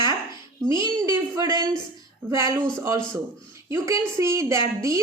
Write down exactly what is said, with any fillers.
have mean difference values also. You can see that these